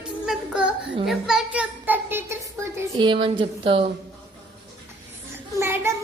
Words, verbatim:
ఏమని చెప్తావు?